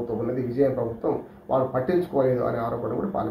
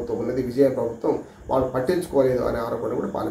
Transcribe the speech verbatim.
ఉన్నది విజయ ప్రభుత్వం వాళ్ళు పట్టించుకోలేదు అనే ఆరోపణ కూడా